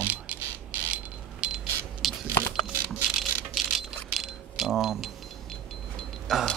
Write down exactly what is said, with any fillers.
Um, uh,